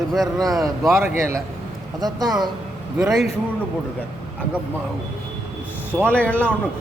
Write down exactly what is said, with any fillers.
இது பேர் என்ன துவாரகையில் அதைத்தான் விரைசூழ்னு போட்டிருக்காரு. அங்கே சோலைகள்லாம் ஒன்று